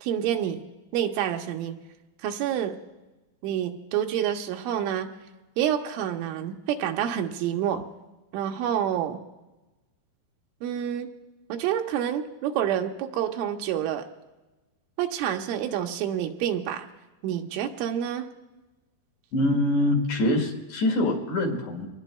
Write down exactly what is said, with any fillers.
听见你内在的声音。可是你独居的时候呢，也有可能会感到很寂寞。然后，嗯，我觉得可能如果人不沟通久了，会产生一种心理病吧？你觉得呢？嗯，确实，其实我认同